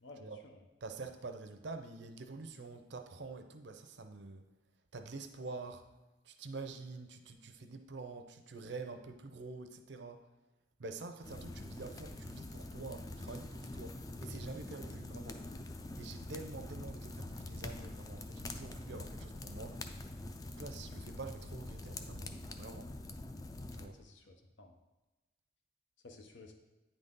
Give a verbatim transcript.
Ouais, Tu bien vois. sûr. T'as certes pas de résultat, mais il y a de l'évolution, t'apprends et tout, bah ça, ça me. T'as de l'espoir, tu t'imagines, tu, tu- tu fais des plans, tu, tu rêves un peu plus gros, et cetera. Bah ça, en fait, c'est un truc que tu vis à fond, tu le vis pour toi, tu travailles pour toi. Et c'est jamais perdu, vraiment. Et j'ai tellement, tellement envie de le faire pour les années, vraiment. J'ai toujours voulu avoir quelque chose pour moi. Donc là, si je le fais pas, je vais trop regretter. Vraiment. Ouais, ça c'est sûr et certain. Ça c'est sûr et certain.